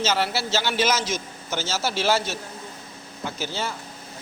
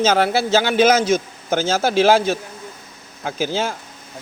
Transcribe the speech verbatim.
Menyarankan jangan dilanjut, ternyata dilanjut. Akhirnya